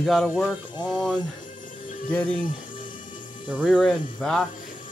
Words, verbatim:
We got to work on getting the rear end back